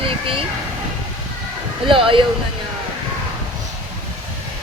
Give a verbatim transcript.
Sleepy? Wala, ayaw na niya.